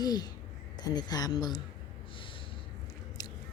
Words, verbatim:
ท่านได้ถามมึง